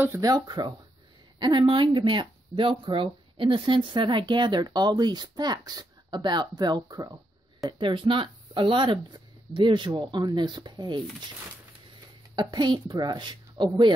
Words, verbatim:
Velcro, and I mind map Velcro in the sense that I gathered all these facts about Velcro. There's not a lot of visual on this page. A paintbrush, a whisk,